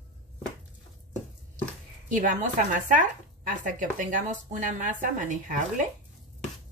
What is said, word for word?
Y vamos a amasar hasta que obtengamos una masa manejable.